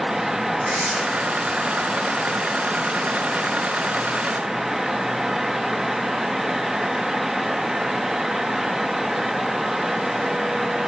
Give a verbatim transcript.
(no speech)